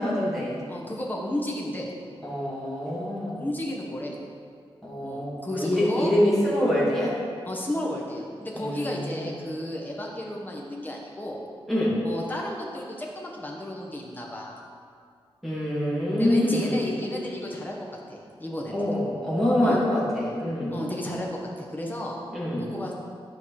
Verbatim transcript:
하던데. 어, 그거 막 움직인대. 어. 움직이는 거래. 어, 그 이름, 이름이 스몰월드야? 어, 스몰월드야. 근데 거기가 음. 이제 그 에반게리온만 있는 게 아니고, 음. 뭐 다른 것들도 쬐끄맣게 만들어 놓은 게 있나 봐. 음. 근데 왠지 얘네, 얘네들 이거 잘할 것 같아. 이번에. 어, 어마어마할 것 같아. 음. 어, 되게 잘할 것 같아. 그래서 음. 그거가